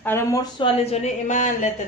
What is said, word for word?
আৰু মোৰ ছোৱালীজনী ইমান লেতেৰা